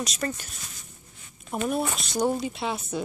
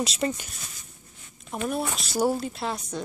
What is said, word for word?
Spring. I'm gonna walk slowly past this.